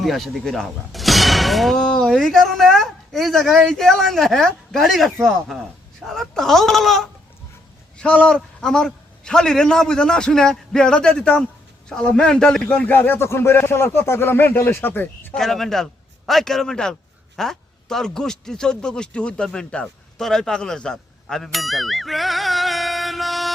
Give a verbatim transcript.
বিয়া শাদী কইরা হোগা। ও এই কারণে এই জায়গায় এই যে এলাঙ্গা হ্যাঁ গাড়ি কাটছ। হ্যাঁ শালা তাও ভালো, শালার আমার শালিরে না বুঝে না শুনে বিয়াটা দিয়ে দিতাম। শালা মেন্টালি কোনকার এতক্ষণ বইরা শালার কথা কইলা মেন্টালের সাথে। কেন মেন্টাল? এই কেন মেন্টাল? হ্যাঁ তোর গোষ্ঠী চোদ্দ গোষ্ঠী হইতো মেন্টাল, তোর ওই পাগলের জাত, আমি মেন্টাল না।